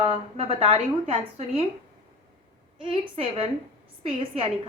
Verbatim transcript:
मैं बता रही हूँ, ध्यान से सुनिए। एट सेवन स्पेस यानी